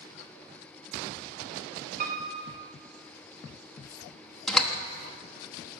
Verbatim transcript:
(no speech)